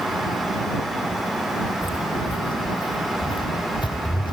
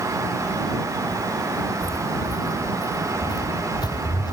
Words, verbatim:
(no speech)